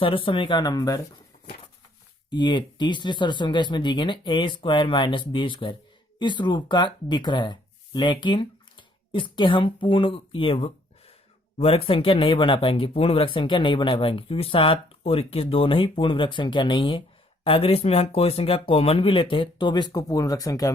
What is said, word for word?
सर्वसमय का नंबर ये तीसरे सर्वसमय का इसमें दी गई ना ए स्क्वायर माइनस बी स्क्वायर इस रूप का दिख रहा है, लेकिन इसके हम पूर्ण ये वर्ग संख्या नहीं बना पाएंगे, पूर्ण वर्ग संख्या नहीं बना पाएंगे क्योंकि सात और इक्कीस दोनों ही पूर्ण वर्ग संख्या नहीं है। अगर इसमें हम कोई संख्या कॉमन भी लेते हैं तो भी इसको पूर्ण वर्ग संख्या